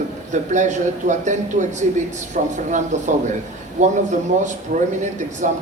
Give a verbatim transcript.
The pleasure to attend two exhibits from Fernando Vogel, one of the most prominent examples